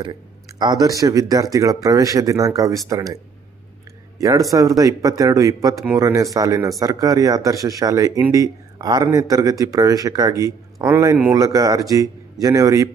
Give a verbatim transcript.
ಆದರ್ಶ ವಿದ್ಯಾರ್ಥಿಗಳ ಪ್ರವೇಶ ದಿನಾಂಕ ವಿಸ್ತರಣೆ. ಎರಡು ಸಾವಿರದ ಇಪ್ಪತ್ತೆರಡು ಇಪ್ಪತ್ತ್ಮೂರನೇ ಸಾಲಿನ ಸರ್ಕಾರಿ ಆದರ್ಶ ಶಾಲೆ ಇಂಡಿ ಆರನೇ ತರಗತಿ ಪ್ರವೇಶಕ್ಕಾಗಿ ಆನ್ಲೈನ್ ಮೂಲಕ ಅರ್ಜಿ ಜನವರಿ